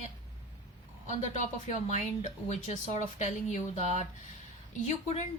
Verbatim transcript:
on the top of your mind which is sort of telling you that you couldn't